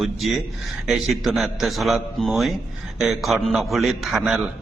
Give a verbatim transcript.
বুঝিয়ে এই সিদ্ধনাথ সলাৎময় খড়নফলি থানাল